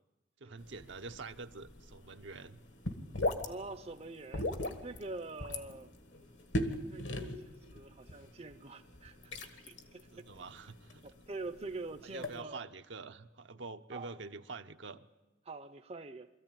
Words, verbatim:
就很简单，就三个字，守门员。哦，守门员，那个那个词好像见过。真的吗？对，我这个我见过。要不要换一个？要不要不要给你换一个？好，你换一个。